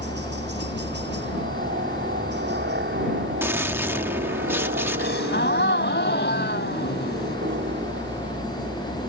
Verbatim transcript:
Ah.